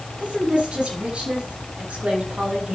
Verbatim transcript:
Isn't this just richness? Exclaimed Polly,